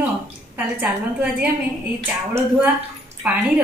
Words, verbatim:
ताले चलतु आज आम चाउल धुआ पानी